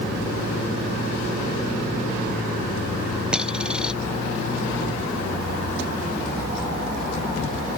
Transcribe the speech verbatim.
(no speech)